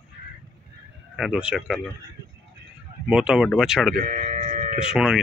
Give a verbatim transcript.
ਇਹ दोस्त चेक कर लो, बहुता वड्डा बस छड़ दो, सोहना भी